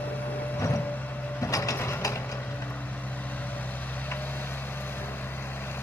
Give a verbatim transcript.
(no speech)